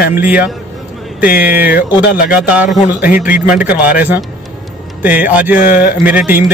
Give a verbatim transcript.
family आ ते ओहदा लगातार हुण असीं ट्रीटमेंट करवा रहे सां ते अज मेरे टीम